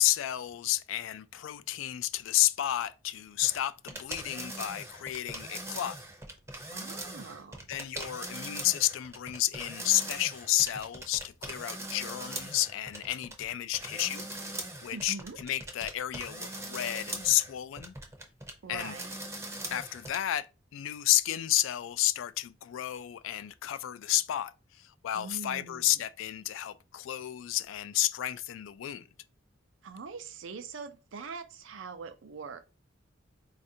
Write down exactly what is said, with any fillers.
cells and proteins to the spot to stop the bleeding by creating a clot. Then your immune system brings in special cells to clear out germs and any damaged tissue, which Mm-hmm. can make the area look red and swollen. And Right. after that, new skin cells start to grow and cover the spot, while fibers Mm. step in to help close and strengthen the wound. I see. So that's how it works.